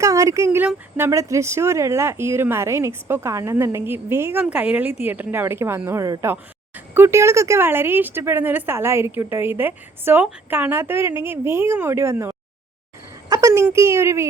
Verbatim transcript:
നിങ്ങൾക്ക് ആർക്കെങ്കിലും നമ്മുടെ തൃശ്ശൂരുള്ള ഈ ഒരു മറൈൻ എക്സ്പോ കാണണമെന്നുണ്ടെങ്കിൽ വേഗം കൈരളി തിയേറ്ററിൻ്റെ അവിടേക്ക് വന്നോളൂ കേട്ടോ. കുട്ടികൾക്കൊക്കെ വളരെ ഇഷ്ടപ്പെടുന്ന ഒരു സ്ഥലമായിരിക്കും കേട്ടോ ഇത്. സോ കാണാത്തവരുണ്ടെങ്കിൽ വേഗം ഓടി വന്നോളൂ. അപ്പം നിങ്ങൾക്ക് ഈ ഒരു